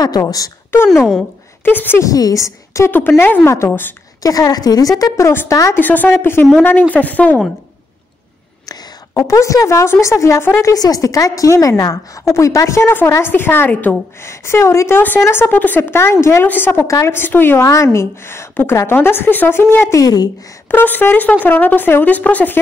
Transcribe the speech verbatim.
του νου, της ψυχής και του πνεύματος και χαρακτηρίζεται μπροστά της όσων επιθυμούν να νυμφευθούν. Όπως διαβάζουμε στα διάφορα εκκλησιαστικά κείμενα, όπου υπάρχει αναφορά στη χάρη του, θεωρείται ως ένας από τους επτά αγγέλους της Αποκάλυψης του Ιωάννη, που κρατώντας χρυσό θυμιατήρι, προσφέρει στον θρόνο του Θεού τις προσευχές